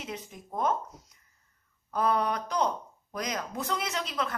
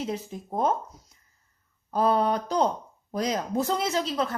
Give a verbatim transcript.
될 수도 있고 어, 또 뭐예요? 모성애적인 걸